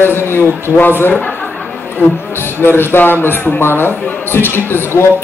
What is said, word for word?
От Лазар, от нереждаема стомана, всичките сглобки